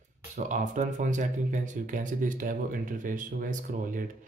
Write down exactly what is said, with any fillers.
So after phone setting, friends, you can see this type of interface. So guys, scroll it.